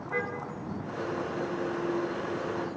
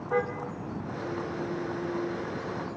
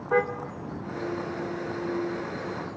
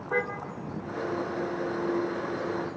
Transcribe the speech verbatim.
(no speech)